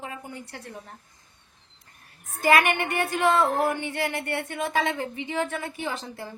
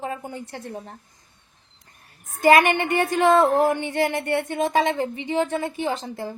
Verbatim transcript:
করার কোনো ইচ্ছা ছিল না। স্ট্যান্ড এনে দিয়েছিল, ও নিজে এনে দিয়েছিল, তাহলে ভিডিওর জন্য কি অশান্তি হবে?